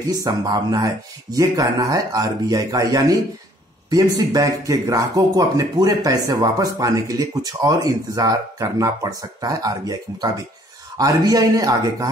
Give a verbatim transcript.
की संभावना है, ये कहना है आरबीआई का। यानी पीएमसी बैंक के ग्राहकों को अपने पूरे पैसे वापस पाने के लिए कुछ और इंतजार करना पड़ सकता है आरबीआई के मुताबिक। आरबीआई ने आगे कहा